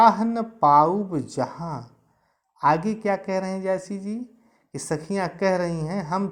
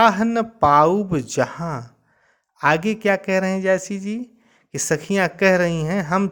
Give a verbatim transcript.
आह न पाऊब जहाँ। आगे क्या कह रहे हैं जैसी जी कि सखियाँ कह रही हैं हम